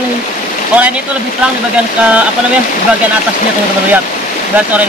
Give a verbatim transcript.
Soalnya ini tuh lebih terang di bagian ke apa namanya di bagian atasnya teman-teman lihat. Dan sore